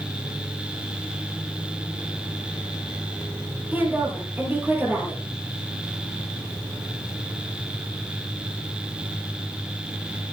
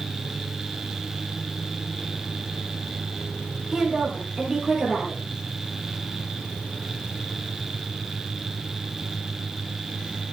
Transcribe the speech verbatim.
Hand over, and be quick about it.